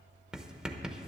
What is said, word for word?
(no speech)